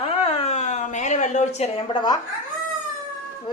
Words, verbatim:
ആ മേലെ വെള്ളം ഒഴിച്ചേരാം ഇവിടെ വാ.